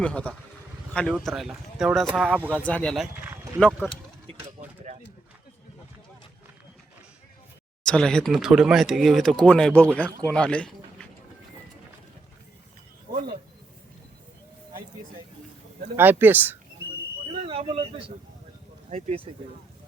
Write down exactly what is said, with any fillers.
होता खाली उतरायला, तेवढाच हा अपघात झालेला आहे. लॉकर चला हेतनं थोडी माहिती घेऊ. इथं कोण आहे बघूया, कोण आले. I P S I P S